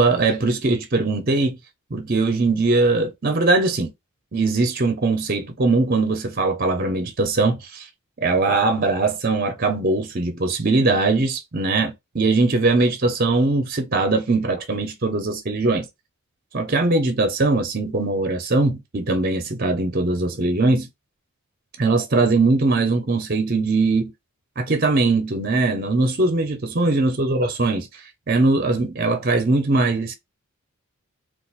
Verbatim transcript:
É por isso que eu te perguntei, porque hoje em dia, na verdade, assim, existe um conceito comum quando você fala a palavra meditação, ela abraça um arcabouço de possibilidades, né? E a gente vê a meditação citada em praticamente todas as religiões. Só que a meditação, assim como a oração, e também é citada em todas as religiões, elas trazem muito mais um conceito de aquietamento, né? Nas suas meditações e nas suas orações. É no, as, ela traz muito mais